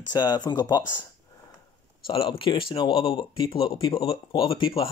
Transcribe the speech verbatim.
uh, Funko Pops. So I'm curious to know what other people, what people, what other people are